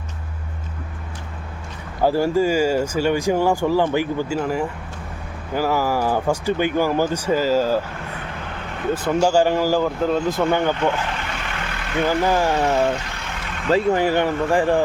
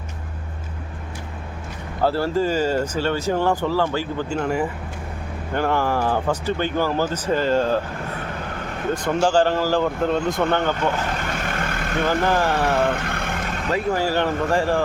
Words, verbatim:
அது வந்து சில விஷயங்கள்லாம் சொல்லலாம் பைக்கு பற்றி நான். ஏன்னா ஃபஸ்ட்டு பைக் வாங்கும்போது சொந்தக்காரங்களில் ஒருத்தர் வந்து சொன்னாங்க, அப்போது நீ வேணா பைக் வாங்கியிருக்கான பத்தாயிரம்